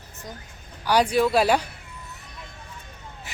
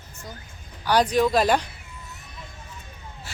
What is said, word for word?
So आज योग आला.